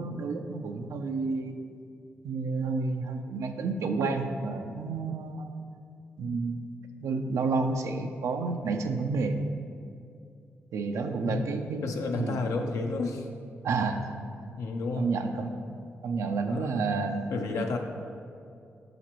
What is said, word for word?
đôi lúc nó cũng hơi hơi, hơi mang tính chủ quan và nó ừm, lâu lâu nó sẽ có nảy sinh vấn đề. Thì đó cũng là cái cái Thật sự là đàn ta ở đâu cũng thế luôn. à, Ừ, đúng công không? nhận công công nhận là nó là Bởi vì data